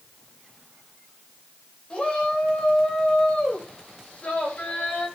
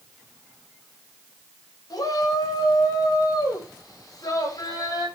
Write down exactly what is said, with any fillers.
Woo! So big!